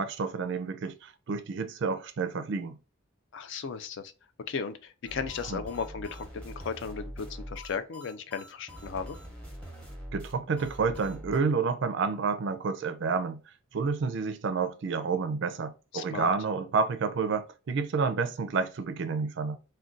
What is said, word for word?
Geschmacksstoffe dann eben wirklich durch die Hitze auch schnell verfliegen. Ach, so ist das. Okay, und wie kann ich das Aroma von getrockneten Kräutern oder Gewürzen verstärken, wenn ich keine frischen habe? Getrocknete Kräuter in Öl oder auch beim Anbraten dann kurz erwärmen. So lösen sie sich dann auch die Aromen besser. Smart. Oregano und Paprikapulver, die gibst du dann am besten gleich zu Beginn in die Pfanne.